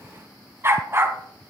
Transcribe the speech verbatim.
(no speech)